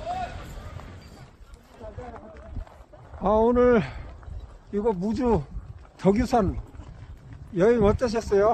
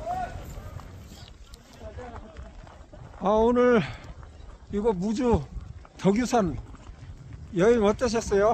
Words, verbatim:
아, 오늘 이거 무주 덕유산 여행 어떠셨어요?